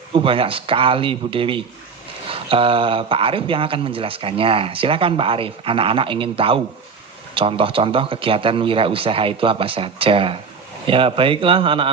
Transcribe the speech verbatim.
Itu banyak sekali Bu Dewi. Uh, Pak Arief yang akan menjelaskannya. Silakan Pak Arief, anak-anak ingin tahu contoh-contoh kegiatan wirausaha itu apa saja. Ya baiklah anak-anak.